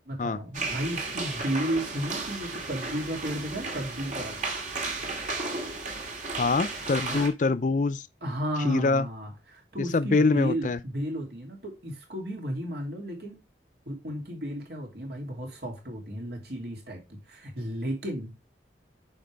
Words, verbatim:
मतलब हाँ। भाई उसकी बेल सुनी कि जैसे कद्दू का पेड़ देखा है, कद्दू का। हाँ, कद्दू, तरबूज, खीरा, हाँ, तो ये सब उसकी बेल में बेल, होता है। बेल होती है ना, तो इसको भी वही मान लो, लेकिन उ- उनकी बेल क्या होती है भाई, बहुत सॉफ्ट होती है, लचीली इस टाइप की। लेकिन